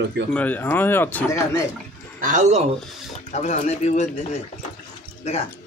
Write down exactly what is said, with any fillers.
हाँ अच्छी देखा नहीं आओ गो अब ने भी देखा